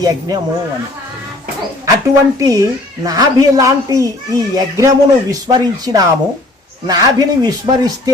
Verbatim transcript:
యజ్ఞము అని. అటువంటి నాభి లాంటి ఈ యజ్ఞమును విస్మరించినాము. నాభిని విస్మరిస్తే